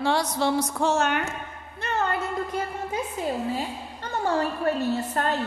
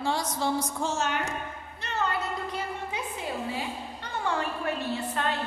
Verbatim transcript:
Nós vamos colar na ordem do que aconteceu, né? A mamãe coelhinha saiu